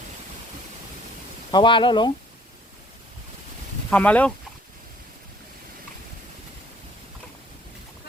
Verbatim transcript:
เข้าบ้านแล้วหลงขับมาเร็ว